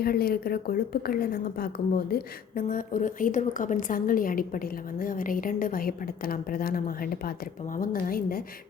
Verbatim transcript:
இவைகளில் இருக்கிற கொழுப்புக்களில் நாங்கள் பார்க்கும்போது நாங்கள் ஒரு ஐதரோ கார்பன் சங்கிலி அடிப்படையில் வந்து அவரை இரண்டு வகைப்படுத்தலாம் பிரதானமாகன்னு பார்த்துருப்போம். அவங்க தான் இந்த